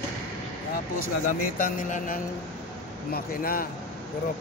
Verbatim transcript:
Tapos gagamitan nila ng makina. Pero